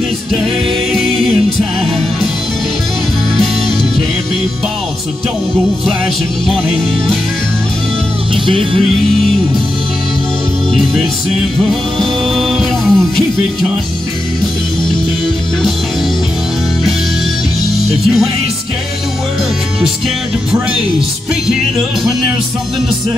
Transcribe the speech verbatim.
This day and time, you can't be bought, so don't go flashing money. Keep it real, keep it simple, keep it cunt. If you ain't scared to work or scared to pray, speak it up when there's something to say.